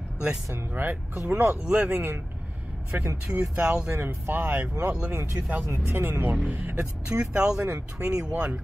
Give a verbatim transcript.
listened, right? Because we're not living in freaking two thousand five. We're not living in two thousand ten anymore. It's two thousand twenty-one.